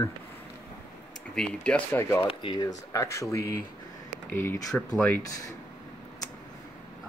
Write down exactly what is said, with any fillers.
The desk I got is actually a Tripp Lite